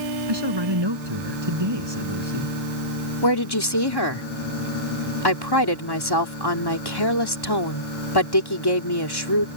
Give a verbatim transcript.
I shall write a note to her today, said Lucy. Where did you see her? I prided myself on my careless tone, but Dickie gave me a shrewd